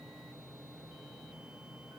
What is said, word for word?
(no speech)